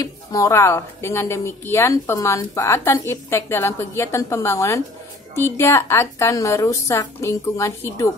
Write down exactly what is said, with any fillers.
moral. Dengan demikian, pemanfaatan iptek dalam kegiatan pembangunan tidak akan merusak lingkungan hidup.